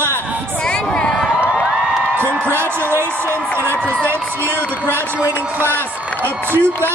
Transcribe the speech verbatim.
Congratulations, and I present to you the graduating class of two thousand.